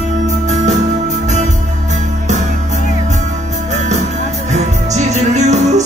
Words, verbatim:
Did you lose